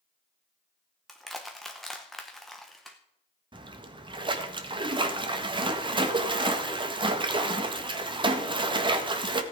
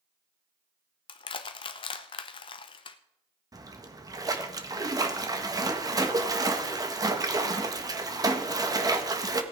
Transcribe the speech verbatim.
(no speech)